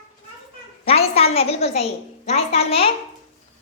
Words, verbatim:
राजस्थान में, बिल्कुल सही, राजस्थान में